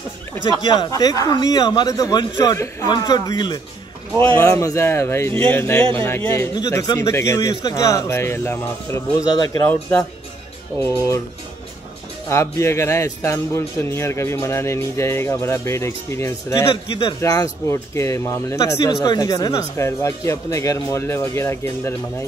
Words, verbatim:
अच्छा क्या take to नहीं है हमारे, तो one shot one shot reel है। बड़ा मजा आया भाई न्यू ईयर नाइट मना के। जो धक्कम धक्की हुई उसका क्या भाई, अल्लाह माफ करो, बहुत ज्यादा क्राउड था। और आप भी अगर आए इस्तांबुल तो न्यू ईयर कभी मनाने नहीं जाइएगा, बड़ा बेड एक्सपीरियंस रहा। किधर किधर ट्रांसपोर्ट के मामले में, बाकी अपने घर मोहल्ले वगैरह के अंदर मनाई।